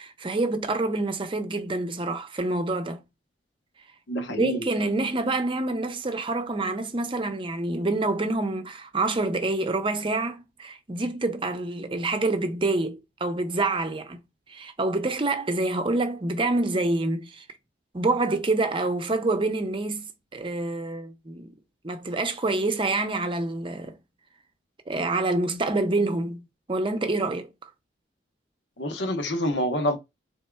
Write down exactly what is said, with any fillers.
فهي بتقرّب المسافات جدًا بصراحة في الموضوع ده. ده حقيقي. لكن إن إحنا بقى نعمل نفس الحركة مع ناس مثلًا يعني بيننا وبينهم عشر دقايق، ربع ساعة، دي بتبقى ال الحاجة اللي بتضايق أو بتزعّل يعني، أو بتخلق زي هاقول لك بتعمل زي بُعد كده أو فجوة بين الناس آآ، ما بتبقاش كويسة يعني على ال آآ، على المستقبل بينهم، والّا أنت إيه رأيك؟ بُصّي، أنا باشوف الموضوع ده